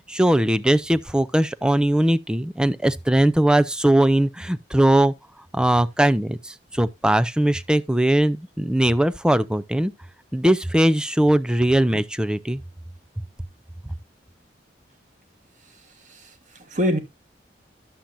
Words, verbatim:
So leadership focused on unity and strength was shown through uh, kindness. So past mistakes were never forgotten. This phase showed real maturity. When